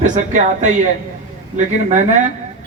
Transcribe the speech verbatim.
सबके आता ही है, लेकिन मैंने